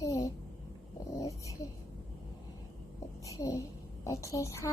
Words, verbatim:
โอเคโอเคค่ะ